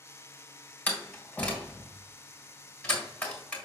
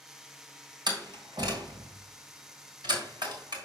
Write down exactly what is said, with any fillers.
(no speech)